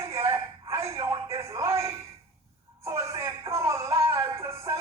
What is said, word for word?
I want is life. So it says, come alive to salvation.